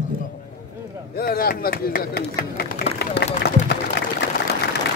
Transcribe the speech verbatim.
Ya rahmet bize.